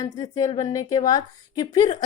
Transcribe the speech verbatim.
नियंत्रित सेल बनने के बाद कि फिर